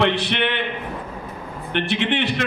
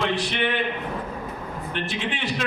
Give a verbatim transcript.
पैसे त्यांची किती इष्ट